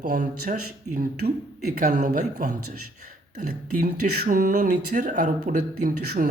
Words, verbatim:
পঞ্চাশ ইন্টু একান্ন বাই পঞ্চাশ, তাহলে তিনটে শূন্য নিচের আর উপরের তিনটে শূন্য